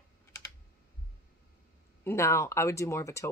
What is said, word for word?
No, I would do more of a taupe.